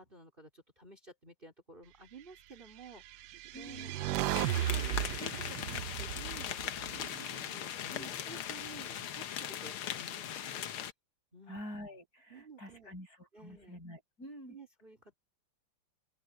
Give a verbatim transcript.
パートナーの方ちょっと試しちゃってみたいなところもありますけども、ね、はい。確かにそうかもしれない。うん。ね、そういうか